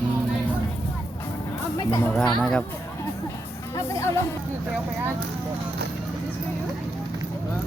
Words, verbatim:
มโนรานะครับ